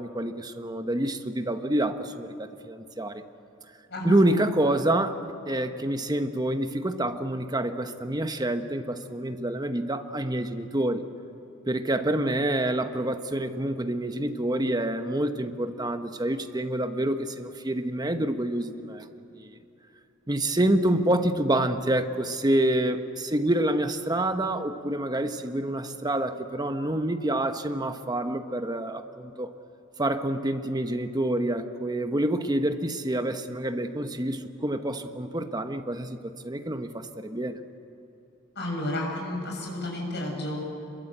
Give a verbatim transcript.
quelli che sono degli studi da autodidatta sui mercati finanziari. Ah-ah. L'unica cosa è che mi sento in difficoltà a comunicare questa mia scelta in questo momento della mia vita ai miei genitori, perché per me l'approvazione comunque dei miei genitori è molto importante, cioè io ci tengo davvero che siano fieri di me ed orgogliosi di me. Quindi mi sento un po' titubante, ecco, se seguire la mia strada oppure magari seguire una strada che però non mi piace, ma farlo per appunto far contenti i miei genitori, ecco. E volevo chiederti se avessi magari dei consigli su come posso comportarmi in questa situazione che non mi fa stare bene. Allora, mhmm, assolutamente ragio